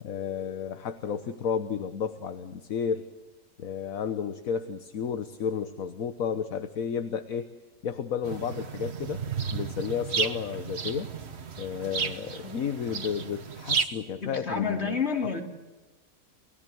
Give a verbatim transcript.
آه، حتى لو في تراب بينضفه على السير. آه، عنده مشكلة في السيور، السيور مش مظبوطة، مش عارف ايه، يبدأ ايه ياخد باله من بعض الحاجات كده، بنسميها صيانة ذاتية. آه، دي ب- ب- بتحسن دي كفاءة بتتعمل ال- دايما ولا